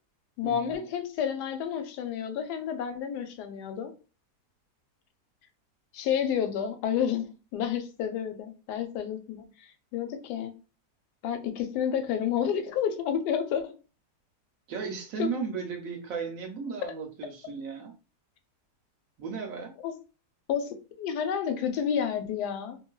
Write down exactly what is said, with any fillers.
Hı hı. Muhammed hem Serenay'dan hoşlanıyordu hem de benden hoşlanıyordu. Şey diyordu arada derste de öyle ders arasında. Diyordu ki ben ikisini de karım olarak alacağım diyordu. Ya Çok istemiyorum böyle bir hikaye. Niye bunları anlatıyorsun ya? Bu ne be? o, o herhalde kötü bir yerdi ya.